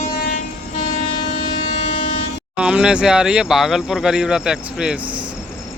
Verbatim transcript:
सामने से आ रही है भागलपुर गरीब रथ एक्सप्रेस।